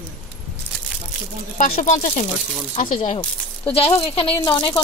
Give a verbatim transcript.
পাঁচশো পঞ্চাশ এমএল। আচ্ছা যাই হোক, তো যাই হোক এখানে কিন্তু অনেক